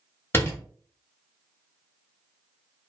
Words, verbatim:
(no speech)